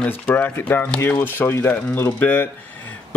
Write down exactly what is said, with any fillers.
This bracket down here, we'll show you that in a little bit.